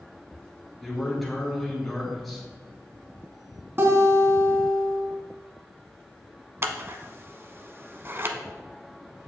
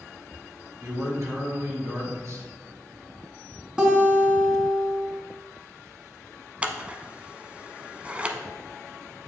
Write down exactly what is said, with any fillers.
They were eternally in darkness.